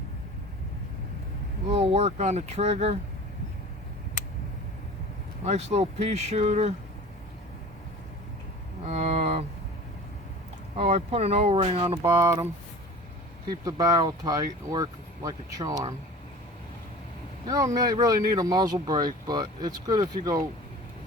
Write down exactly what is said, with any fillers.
A little work on the trigger. Nice little pea shooter. Uh, oh, I put an O-ring on the bottom. Keep the barrel tight and work like a charm. You don't really need a muzzle brake, but it's good if you go